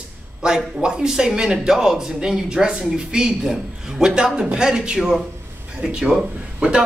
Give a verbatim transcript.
Like, why you say men are dogs and then you dress and you feed them? Without the pedicure, pedicure, without